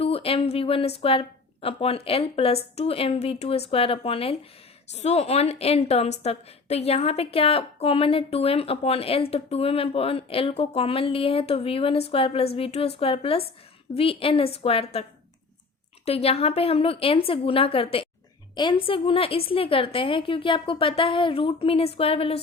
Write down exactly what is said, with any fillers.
To M we one square upon L plus two M we to square upon L so on an terms तक। तो यहाँ पे क्या common है, to M upon L, तो to M upon L को common लिए हैं तो we one square plus we to square plus V N square तक। तो यहाँ पे हम लोग एन से गुना करते हैं। एन से गुना इसलिए करते हैं क्योंकि आपको पता है रूट मीन स्क्वायर वेलोसिटी